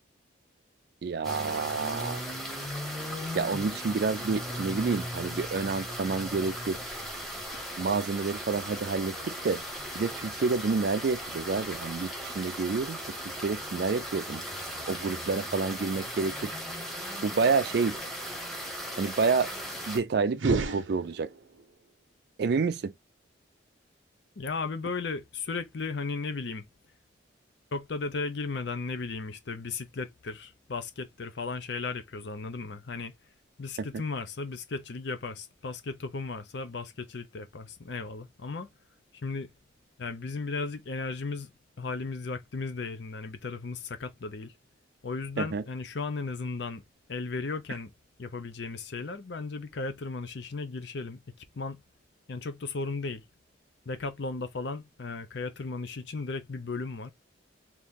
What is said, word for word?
Ya. Ya, onun için biraz bir, ne bileyim, hani, bir ön antrenman gerekir. Malzemeleri falan hadi hallettik de bir de Türkiye'de bunu nerede yapacağız abi? Hani, yurt dışında görüyoruz da Türkiye'de kimler yapıyor bunu? O gruplara falan girmek gerekir. Bu bayağı şey, hani, bayağı detaylı bir hobi olacak. Emin misin? Ya abi böyle sürekli hani ne bileyim çok da detaya girmeden ne bileyim işte bisiklettir, baskettir falan şeyler yapıyoruz anladın mı? Hani bisikletin varsa bisikletçilik yaparsın. Basket topun varsa basketçilik de yaparsın. Eyvallah. Ama şimdi yani bizim birazcık enerjimiz, halimiz, vaktimiz de yerinde. Hani bir tarafımız sakat da değil. O yüzden hani şu an en azından el veriyorken yapabileceğimiz şeyler bence bir kaya tırmanışı işine girişelim. Ekipman yani çok da sorun değil. Decathlon'da falan e, kaya tırmanışı için direkt bir bölüm var.